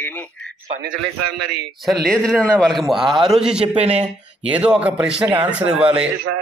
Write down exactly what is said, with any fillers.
స్పందించలేదు సార్. మరి సార్ లేదు లేదన్నా వాళ్ళకి ఆ రోజు చెప్పానే ఏదో ఒక ప్రశ్నకు ఆన్సర్ ఇవ్వాలి.